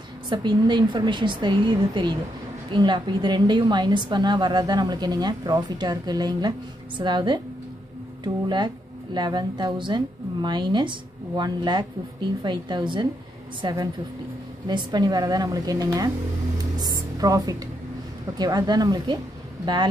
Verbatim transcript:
So இப்போ இந்த informations தெரியுது, இது தெரியுது ஓகேங்களா. அப்போ இது ரெண்டையும் மைனஸ் பண்ணால் வர்றதுதான் நம்மளுக்கு என்னங்க ப்ராஃபிட்டாக இருக்குது இல்லைங்களா. ஸோ அதாவது two lakh eleven thousand minus one lakh fifty five thousand seven fifty less பண்ணி வரதான் நம்மளுக்கு என்னங்க ப்ராஃபிட். ஓகே, அதுதான் நம்மளுக்கு பேலன்ஸ்